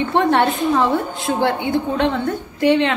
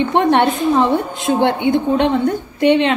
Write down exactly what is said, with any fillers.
இப்போ அரிசி மாவு, சுகர் இது கூட வந்து தேவையான